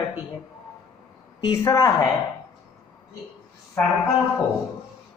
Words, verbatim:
करती है। तीसरा है कि सर्कल को